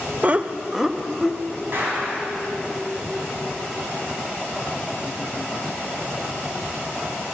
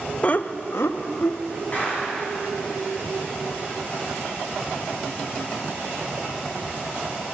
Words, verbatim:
(no speech)